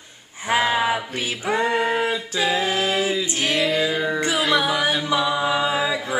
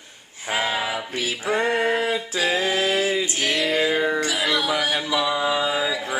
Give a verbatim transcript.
Happy birthday, dear Uma and Margaret.